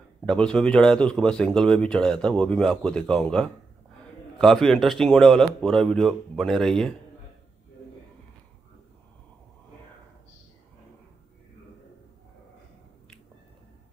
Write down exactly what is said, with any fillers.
Doubles में भी चढ़ाया था, उसके बाद सिंगल में भी चढ़ाया था, वो भी मैं आपको दिखाऊंगा। काफ़ी इंटरेस्टिंग होने वाला, पूरा वीडियो बने रहिए।